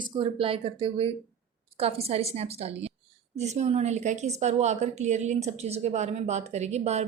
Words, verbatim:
इसको रिप्लाई करते हुए काफ़ी सारी स्नैप्स डाली हैं जिसमें उन्होंने लिखा है कि इस बार वो आकर क्लियरली इन सब चीज़ों के बारे में बात करेगी। बार